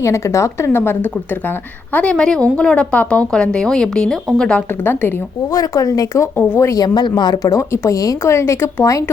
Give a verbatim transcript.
எனக்கு டாக்டர் இந்த மருந்து கொடுத்துருக்காங்க. அதே மாதிரி உங்களோட பாப்பாவும் குழந்தையும் எப்படின்னு உங்கள் டாக்டருக்கு தான் தெரியும். ஒவ்வொரு குழந்தைக்கும் ஒவ்வொரு எம்எல் மாறுபடும். இப்போ என் குழந்தைக்கு பாயிண்ட்